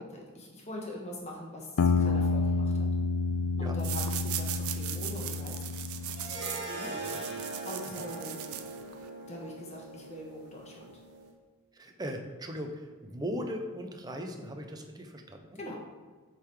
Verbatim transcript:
ich, ich wollte irgendwas machen, was keiner vorher gemacht hat. Und ja. dann habe ich gesagt, okay, Mode und Rap. Und da habe ich gesagt, ich will Vogue Deutschland. Äh, Entschuldigung, Mode und Reisen, habe ich das richtig verstanden? Genau.